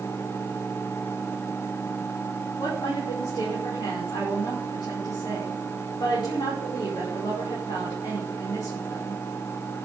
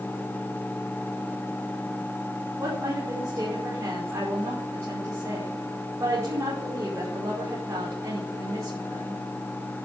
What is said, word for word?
What might have been the state of her hands I will not pretend to say, but I do not believe that her lover had found anything amiss with them.